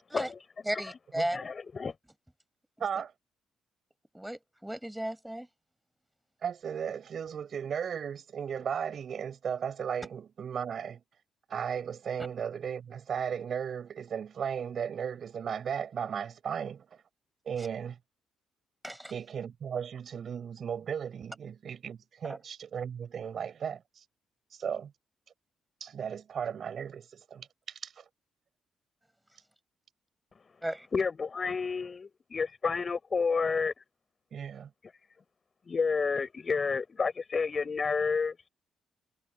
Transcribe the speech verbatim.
I hear you, Jazz. Huh? What What did Jazz say? I said that deals with your nerves and your body and stuff. I said, like, my, I was saying the other day, my sciatic nerve is inflamed. That nerve is in my back by my spine. And it can cause you to lose mobility if it is pinched or anything like that. So that is part of my nervous system. Your brain, your spinal cord. Yeah. Your, your, like I said, your nerves.